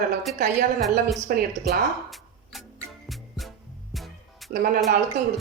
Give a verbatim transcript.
அளவுக்கு கையால் நல்லா மிக்ஸ் பண்ணி எடுத்துக்கலாம். இந்த மாதிரி நல்லா அழுத்தம் கொடுத்து